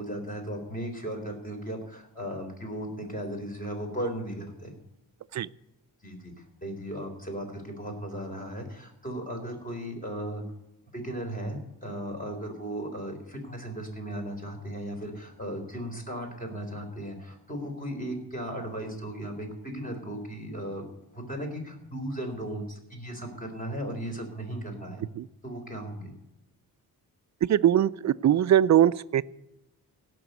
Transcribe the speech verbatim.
हो जाता है तो आप मेक श्योर करते हो कि आप अ, कि वो उतने कैलोरीज़ जो है वो बर्न भी कर दें। जी। जी, जी। नहीं जी, आपसे बात करके बहुत मज़ा आ रहा है। तो अगर कोई अ, बिगिनर है अ, अगर वो अ, फ़िटनेस इंडस्ट्री में आना चाहते हैं या फिर अ, जिम स्टार्ट करना चाहते हैं, तो वो कोई एक क्या एडवाइस दोगे आप एक बिगिनर को कि अ, होता है ना कि डूज़ एंड डोंट्स कि ये सब करना है और ये सब नहीं करना है, हुँ, हुँ। तो वो क्या होंगे? देखिए डून्स डूज़ एंड डोंट्स में